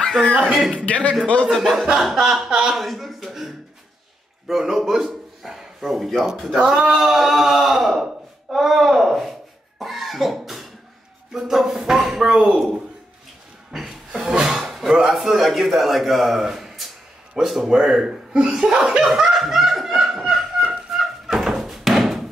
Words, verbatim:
The light. Get it closer, bro. Bro, no bush. Bro, y'all put that. Oh! Oh! What the fuck, bro? Bro, I feel like I give that like uh, what's the word?